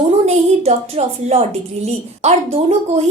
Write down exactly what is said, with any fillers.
दोनों ने ही doctor of law degree ली और दोनों को ही